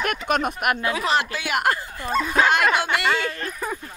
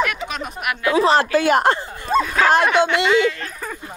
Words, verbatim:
Tytkon nostaa tänne. Mä ajattelin, ja. Ai Tomi.